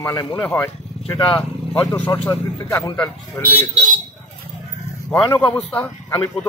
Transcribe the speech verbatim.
মানে মনে হয় সেটা হয়তো শর্ট সার্কিট থেকে আগুনটা লেগেছে। ভয়ানক অবস্থা। আমি প্রথম